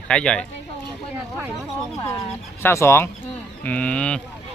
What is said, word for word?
ขายใหญ่เศร้าสองอืม